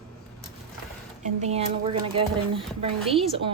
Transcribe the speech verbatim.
And then we're gonna go ahead and bring these on.